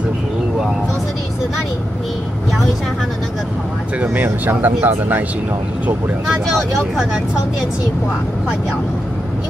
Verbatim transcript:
服务啊，都是律师。那你你摇一下他的那个头啊，这个没有相当大的耐心哦，做不了。那就有可能充电器挂坏掉了。